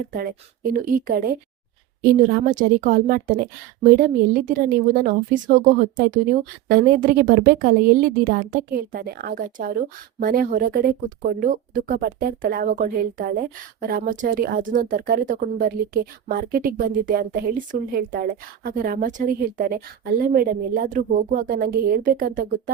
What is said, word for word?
ಇರ್ತಾಳೆ. ಇನ್ನು ಈ ಕಡೆ ಇನ್ನು ರಾಮಾಚಾರಿ ಕಾಲ್ ಮಾಡ್ತಾನೆ. ಮೇಡಮ್ ಎಲ್ಲಿದ್ದೀರಾ ನೀವು? ನಾನು ಆಫೀಸ್ ಹೋಗೋ ಹೊತ್ತಾಯಿತು, ನೀವು ನನ್ನ ಎದುರಿಗೆ ಬರಬೇಕಲ್ಲ, ಎಲ್ಲಿದ್ದೀರಾ ಅಂತ ಕೇಳ್ತಾನೆ. ಆಗ ಚಾರು ಮನೆ ಹೊರಗಡೆ ಕೂತ್ಕೊಂಡು ದುಃಖ ಪಡ್ತಾ ಇರ್ತಾಳೆ. ಆವಾಗ ಹೇಳ್ತಾಳೆ, ರಾಮಾಚಾರಿ ಅದು ನಾನು ತರಕಾರಿ ತೊಗೊಂಡು ಬರಲಿಕ್ಕೆ ಮಾರ್ಕೆಟಿಗೆ ಬಂದಿದ್ದೆ ಅಂತ ಹೇಳಿ ಸುಳ್ಳು ಹೇಳ್ತಾಳೆ. ಆಗ ರಾಮಾಚಾರಿ ಹೇಳ್ತಾನೆ, ಅಲ್ಲ ಮೇಡಮ್ ಎಲ್ಲಾದರೂ ಹೋಗುವಾಗ ನನಗೆ ಹೇಳಬೇಕಂತ ಗೊತ್ತಾ